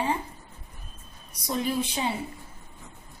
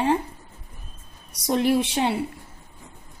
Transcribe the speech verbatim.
solution.